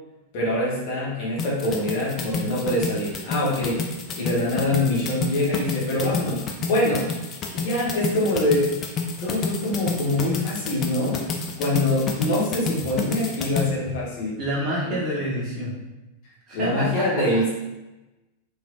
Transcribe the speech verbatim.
pero ahora está en esta comunidad donde no puede salir. Ah, ok. Y de la nada Michonne llega y dice, pero vamos. Bueno, ya es como de. Todo es como, como muy fácil, ¿no? Cuando no se suponía que iba a ser fácil. La magia de la edición. La magia del